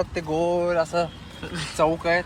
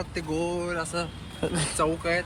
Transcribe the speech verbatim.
ते गोल असं चौक आहे